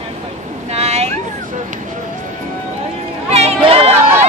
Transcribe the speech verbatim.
Nice.